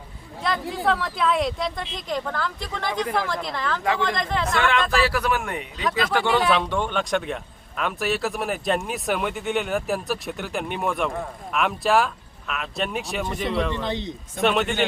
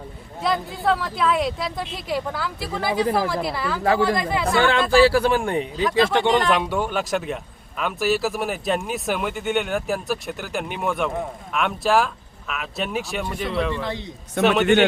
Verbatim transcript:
ज्यांची सहमती आहे त्यांचं ठीक आहे, पण आमची कुणाची सहमती नाही. आमचं एकच म्हणणं आहे, रिक्वेस्ट करून सांगतो, लक्षात घ्या, आमचं एकच म्हणणं आहे, ज्यांनी सहमती दिलेली ना त्यांचं क्षेत्र त्यांनी मोजावं. आमच्या ज्यांनी म्हणजे सहमती